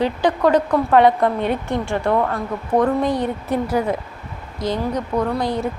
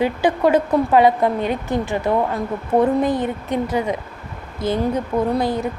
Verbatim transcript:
விட்டு கொடுக்கும் பழக்கம் இருக்கின்றதோ அங்கு பொறுமை இருக்கின்றது. எங்கு பொறுமை இரு